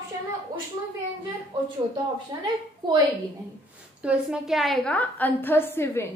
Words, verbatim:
Option है उष्म व्यंजन और चौथा ऑप्शन है कोई भी नहीं। तो इसमें क्या आएगा, अंतस्य व्यंजन।